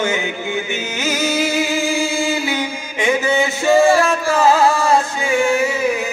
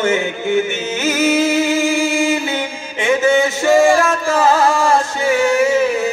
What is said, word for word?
একদিন এদেশের আকাশে